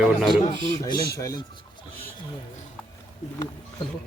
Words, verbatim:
ఉన్నారు.